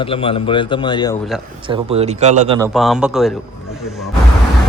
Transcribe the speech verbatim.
മലമ്പുഴയിലത്തെ മാതിരി ആവൂല, ചിലപ്പോൾ പേടിക്കാനുള്ളതൊക്കെ ഉണ്ടോ, പാമ്പൊക്കെ വരും.